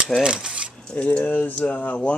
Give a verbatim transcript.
Okay, it is uh, one